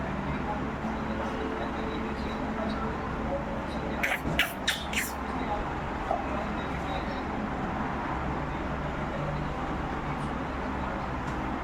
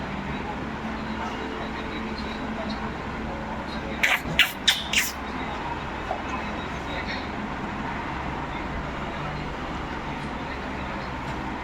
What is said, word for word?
(no speech)